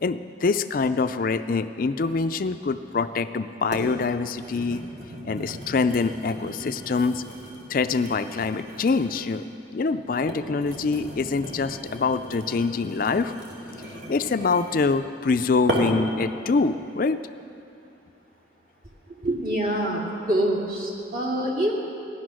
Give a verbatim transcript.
And this kind of re- uh, intervention could protect biodiversity and strengthen ecosystems threatened by climate change. You know, biotechnology isn't just about uh, changing life, it's about uh, preserving it too, right? Yeah, of course. Uh, you